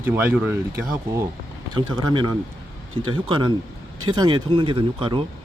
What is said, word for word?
지금 완료를 이렇게 하고 장착을 하면은 진짜 효과는 최상의 성능 개선 효과로